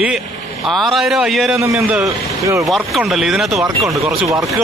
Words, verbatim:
ഈ ആറായിരം അയ്യായിരം ഒന്നും എന്ത് വർക്കുണ്ടല്ലോ, ഇതിനകത്ത് വർക്കുണ്ട്, കുറച്ച് വർക്ക്